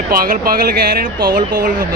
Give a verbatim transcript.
पागल पागल कह रहे हैं, पावल पावल